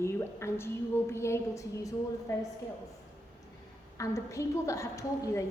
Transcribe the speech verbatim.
you, and you will be able to use all of those skills. And the people that have taught you those